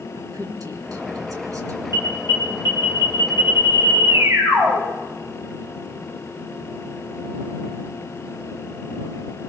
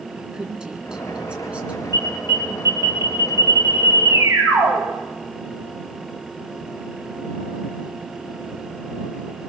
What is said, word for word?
fifty-eight. Let's press three.